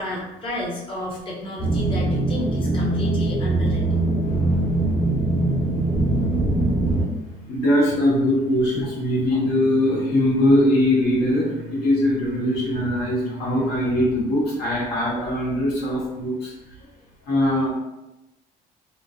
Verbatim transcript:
trials of technology that you think is completely underrated? That's a good question. Maybe the Humber e-reader. It isn't revolutionized how I read the books. I have hundreds of books uh,